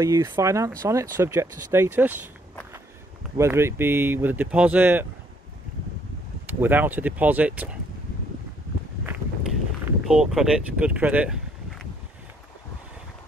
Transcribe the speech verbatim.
You finance on it, subject to status, whether it be with a deposit, without a deposit, poor credit, good credit.